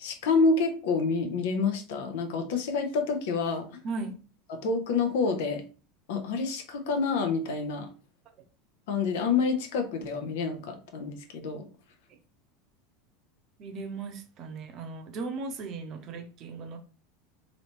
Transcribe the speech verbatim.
鹿も結構見見れました。なんか私が行った時は、はい。あ遠くの方で、あ、あれ鹿かなみたいな感じで、あんまり近くでは見れなかったんですけど、見れましたね。あの、縄文杉のトレッキングの